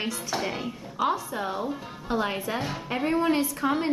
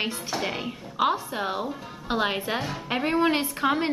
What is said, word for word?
nice today. Also, Eliza, everyone is commenting